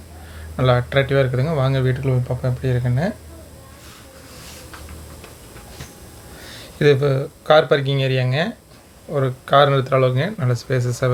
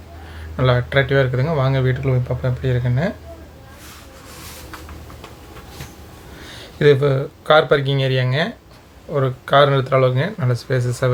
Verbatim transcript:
நல்லா அட்ராக்டிவாக இருக்குதுங்க. வாங்க வீட்டுக்குள்ளே போய் பார்ப்போம் எப்படி இருக்குன்னு. இது இப்போ கார் பார்க்கிங் ஏரியாங்க. ஒரு கார் நிறுத்துகிற அளவுக்குங்க நல்ல ஸ்பேஸஸாக